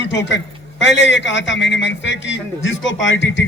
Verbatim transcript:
ठोकर पहले ये कहा था मैंने मन से कि जिसको पार्टी